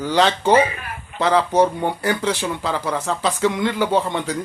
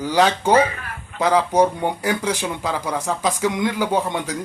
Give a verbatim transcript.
laaj ko par rapport moom impression par rapport à ça parce que nit la boo xamante ni